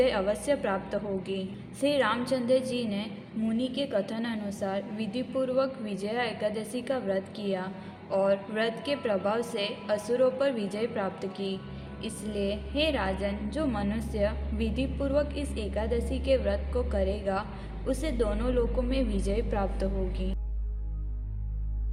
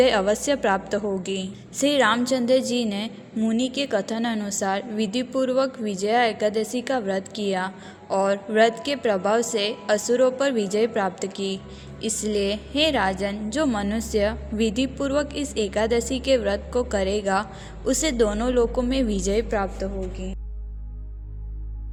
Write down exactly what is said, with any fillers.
अवश्य प्राप्त होगी। श्री रामचंद्र जी ने मुनि के कथन अनुसार विधिपूर्वक विजया एकादशी का व्रत किया और व्रत के प्रभाव से असुरों पर विजय प्राप्त की। इसलिए हे राजन, जो मनुष्य विधिपूर्वक इस एकादशी के व्रत को करेगा उसे दोनों लोकों में विजय प्राप्त होगी।